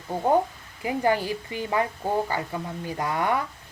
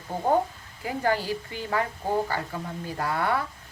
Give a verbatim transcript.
예쁘고 굉장히 잎이 맑고 깔끔합니다.